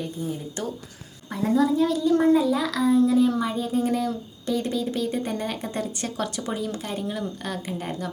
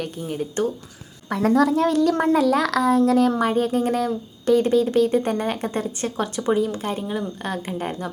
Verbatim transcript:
Packing എടുത്തു. മണ്ണെന്ന് പറഞ്ഞാൽ വലിയ മണ്ണല്ല, ഇങ്ങനെ മഴയൊക്കെ ഇങ്ങനെ പെയ്ത് പെയ്ത് പെയ്ത് തന്നെ ഒക്കെ തെറിച്ച് കുറച്ച് പൊടിയും കാര്യങ്ങളും ഒക്കെ ഉണ്ടായിരുന്നു.